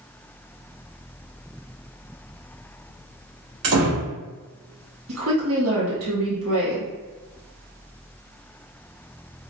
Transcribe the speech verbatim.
He quickly learned to read Braille.